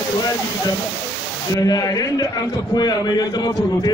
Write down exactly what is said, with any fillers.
yayin da an ka koya mai ya zama